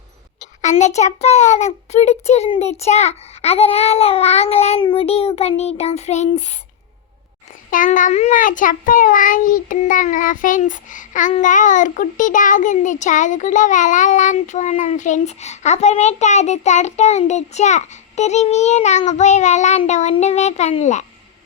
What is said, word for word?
அந்த செப்பல் எனக்கு பிடிச்சிருந்துச்சா, அதனால் வாங்கலான்னு முடிவு பண்ணிட்டோம் ஃப்ரெண்ட்ஸ். எங்கள் அம்மா செப்பல் வாங்கிட்டு இருந்தாங்களா ஃப்ரெண்ட்ஸ், அங்கே ஒரு குட்டி டாக் இருந்துச்சு, அதுக்குள்ளே விளாட்லான்னு போனோம் ஃப்ரெண்ட்ஸ். அப்புறமேட்டு அது தடுத்த வந்துச்சா, திரும்பியும் நாங்கள் போய் விளாண்ட ஒன்றுமே பண்ணல.